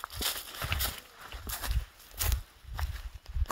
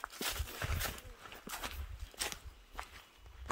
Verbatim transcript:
(no speech)